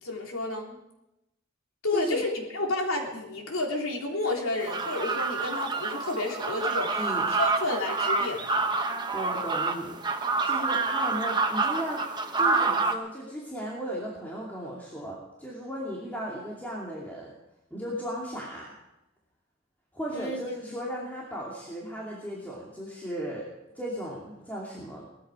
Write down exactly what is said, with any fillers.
怎么说呢？对，就是你没有办法以一个就是一个陌生人，或者说你跟他不是特别熟的这种身份来指点他。对，同意。就是你有没有，你就像就是怎么说？就之前我有一个朋友跟我说，就如果你遇到一个这样的人，你就装傻，或者就是说让他保持他的这种就是这种叫什么？